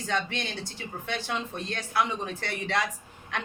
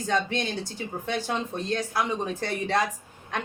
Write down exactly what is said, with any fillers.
I've been in the teaching profession for years. I'm not going to tell you that. And